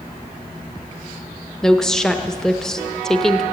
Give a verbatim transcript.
Noakes shut his lips, taking